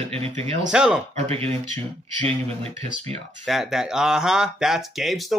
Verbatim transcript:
and anything else Tell them. are beginning to genuinely piss me off. That that uh huh. That's Gabe's the